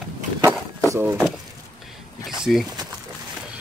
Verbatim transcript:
So you can see